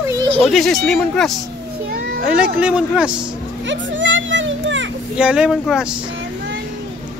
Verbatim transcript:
Oh, this is lemongrass. Yeah. I like lemongrass. It's lemongrass. Yeah, lemongrass.